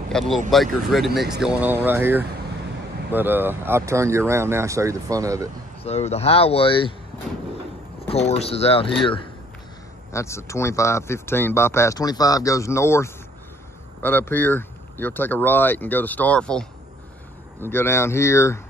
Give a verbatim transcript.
Got a little Baker's Ready Mix going on right here. But uh, I'll turn you around now and show you the front of it. So the highway, of course, is out here. That's the twenty-five fifteen bypass. twenty-five goes north, right up here. You'll take a right and go to Starkville. And go down here,